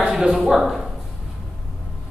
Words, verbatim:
actually doesn't work.